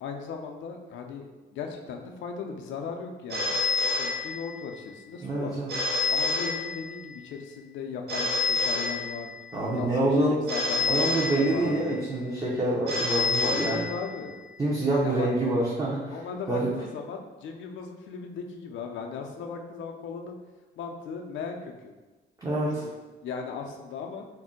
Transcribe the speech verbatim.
Aynı zamanda hani gerçekten de faydalı bir zararı yok yani. Sonuçta yoğurt var içerisinde, su var. Evet, evet. Ama zeytin dediğin gibi içerisinde yapay şekerler var. Abi ne Bazı olduğunu, içecek ne zaten olduğu belli değil ya. zararlı. İçinde şeker var, şu var, bu var yani. Evet abi. Simsiyah bir rengi var. Normalde Garip. baktığın zaman Cem Yılmaz'ın filmindeki gibi abi. Hani aslında baktığın zaman kolanın mantığı meyan kökü. Evet. Yani aslında ama